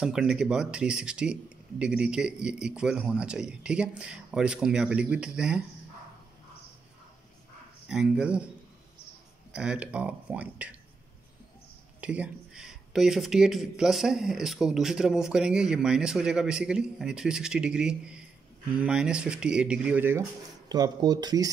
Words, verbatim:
ख़त्म करने के बाद तीन सौ साठ डिग्री के ये इक्वल होना चाहिए, ठीक है। और इसको हम यहाँ पे लिख भी देते हैं, एंगल एट अ पॉइंट, ठीक है। तो ये अट्ठावन प्लस है, इसको दूसरी तरफ मूव करेंगे, ये माइनस हो जाएगा बेसिकली, यानी तीन सौ साठ डिग्री माइनस अट्ठावन डिग्री हो जाएगा। तो आपको थ्री